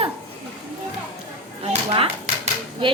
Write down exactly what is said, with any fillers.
अरे वा.